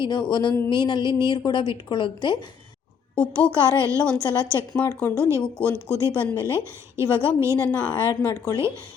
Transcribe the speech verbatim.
ಇದು ಒಂದೊಂದು ಮೀನಲ್ಲಿ ನೀರು ಕೂಡ ಬಿಟ್ಕೊಳ್ಳುತ್ತೆ. ಉಪ್ಪು ಖಾರ ಎಲ್ಲ ಒಂದು ಸಲ ಚೆಕ್ ಮಾಡಿಕೊಂಡು ನೀವು ಒಂದು ಕುದಿ ಬಂದಮೇಲೆ ಇವಾಗ ಮೀನನ್ನು ಆ್ಯಡ್ ಮಾಡ್ಕೊಳ್ಳಿ.